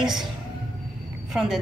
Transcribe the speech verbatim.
from the